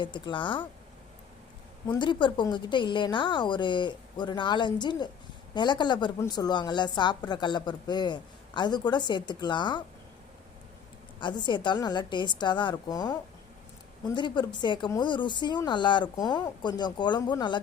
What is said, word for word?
சேர்த்துக்கலாம். முந்திரி பருப்பு உங்ககிட்ட இல்லைன்னா ஒரு ஒரு நாலஞ்சு நிலக்கடலை பருப்புன்னு சொல்லுவாங்கள்ல, சாப்பிட்ற கடலைப்பருப்பு, அது கூட சேர்த்துக்கலாம். அது சேர்த்தாலும் நல்லா டேஸ்ட்டாக தான் இருக்கும். முந்திரி பருப்பு சேர்க்கும் போது ருசியும் நல்லாயிருக்கும், கொஞ்சம் குழம்பும் நல்லா